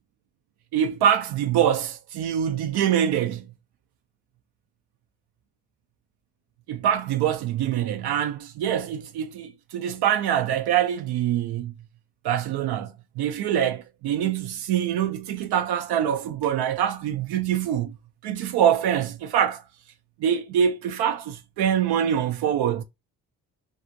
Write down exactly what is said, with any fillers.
He parked the bus till the game ended. He parked the bus till the game ended. And yes, it's it, it to the Spaniards, apparently the Barcelonas, they feel like they need to see, you know, the tiki-taka style of football now. It has to be beautiful, beautiful offense. In fact, they they prefer to spend money on forward